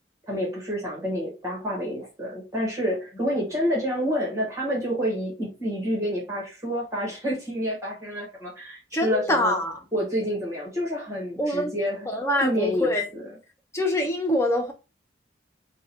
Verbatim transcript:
他们也不是想跟你搭话的意思。但是如果你真的这样问，那他们就会一一字一句给你发说发生今天发生了什么，真的我最近怎么样，就是很直接，从来不会。就是英国的话